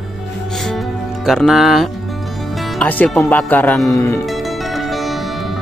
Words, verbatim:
Karena hasil pembakaran